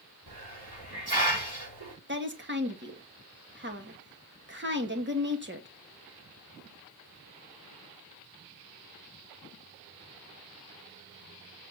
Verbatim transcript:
That is kind of you, however. Kind and good-natured.